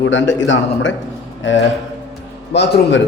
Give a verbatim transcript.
കൂടാണ്ട് ഇതാണ് നമ്മുടെ ബാത്റൂം വരുന്നത്.